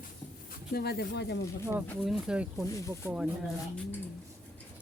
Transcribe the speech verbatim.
นึกว่าแต่พ่อจะมาประก พ่อ อบ ฟื้นเคยขนอุปกรณ์นะ